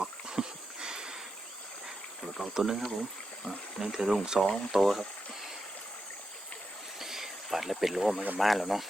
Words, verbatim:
ลองตัวนึงครับผมนั่นถือลงสองตัวครับบาดแล้วเป็นโลมันก็มาแล้วเนาะ